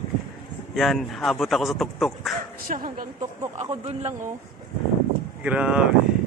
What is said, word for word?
Yan, abot ako sa tuktok. Siya hanggang tuktok. Ako dun lang oh. Grabe.